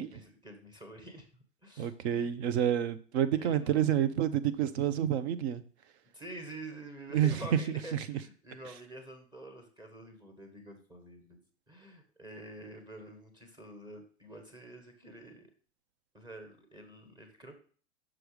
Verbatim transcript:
que es mi sobrino. Ok, o sea, prácticamente el escenario hipotético es toda su familia. Sí, sí, sí, mi, mi familia, mi familia son todos los casos hipotéticos posibles. Eh, pero es muy chistoso, o sea, igual se, se quiere, o sea, él, él, él creo